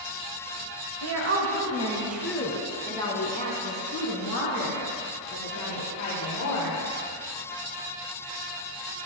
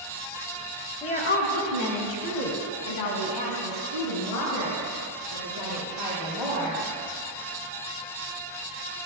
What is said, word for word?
They are all genuine and true, and all we ask is food and water. But until they try no more.